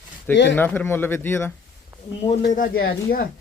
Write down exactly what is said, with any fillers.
ਤੇ ਕਿੰਨਾ ਫਿਰ ਮੁੱਲ ਵਿੱਦੀ ਇਹਦਾ? ਮੁੱਲ ਇਹਦਾ ਜਾਇਜ਼ ਹੀ ਆ,